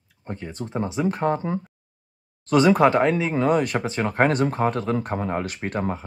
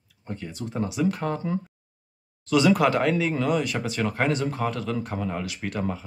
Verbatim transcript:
Okay, jetzt sucht er nach SIM-Karten. So, SIM-Karte einlegen, ne? Ich habe jetzt hier noch keine SIM-Karte drin, kann man alles später machen.